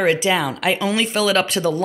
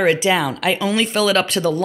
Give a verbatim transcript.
it down. I only fill it up to the